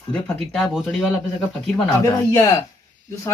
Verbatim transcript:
खुदे फकीरता भोसड़ी वाला पैसा का फकीर बना। अबे भैया जो